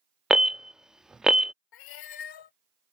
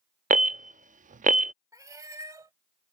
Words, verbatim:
(no speech)